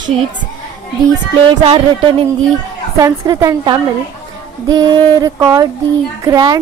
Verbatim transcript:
sheets. These plates are written in the Sanskrit and Tamil. They record the grand